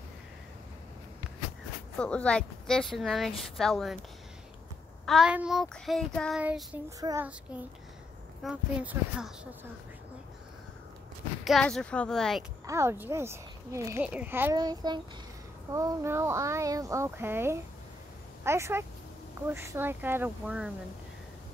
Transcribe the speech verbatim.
foot was like this, and then I just fell in. I'm okay, guys. Thanks for asking. Not being sarcastic, actually. Guys are probably like, "Ow, did you guys you hit your head or anything?" Oh no, I am okay. I just like wish like I had a worm and